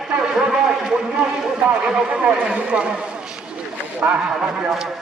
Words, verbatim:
เจ้าเชื่อว่าคุณย่อมผู้ชายเราก็รออย่างนี้ก่อนมาเอามาเดียว